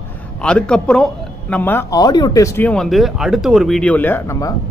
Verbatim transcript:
அதுக்கப்புறம் நம்ம ஆடியோ டெஸ்ட்டையும் வந்து அடுத்த ஒரு வீடியோவில் நம்ம